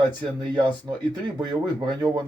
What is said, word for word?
неясно, і три бойових броньованих